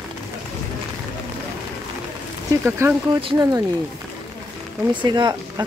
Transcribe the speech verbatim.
っていうか観光地なのにお店が